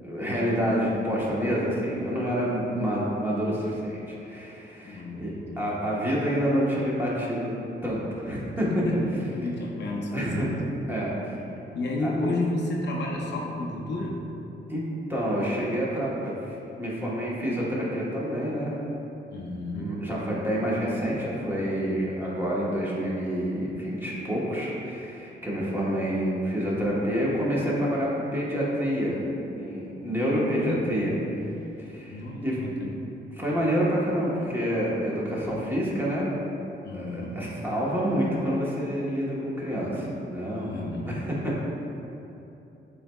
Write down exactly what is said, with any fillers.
realidade imposta mesmo, assim, eu não era maduro o suficiente. E a, a vida ainda não tinha me batido tanto. Muito menos, exato. É. E aí, hoje você trabalha só com acupuntura? Então, eu cheguei a tra... me formei em fisioterapia também, né? Uhum. Já foi bem mais recente, foi agora em dois mil e vinte e poucos que eu me formei em fisioterapia. Eu comecei a trabalhar com pediatria, em neuropediatria. E foi maneiro pra caramba, porque a educação física, né? Uhum. Salva muito quando você lida com criança, né? Uhum.